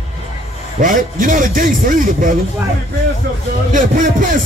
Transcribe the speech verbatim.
Right? You're not a gangster either, brother. Right. Yeah, put your pants